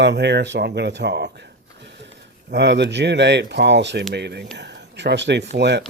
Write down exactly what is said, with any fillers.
I'm here, so I'm going to talk. Uh, the June eighth policy meeting. Trustee Flint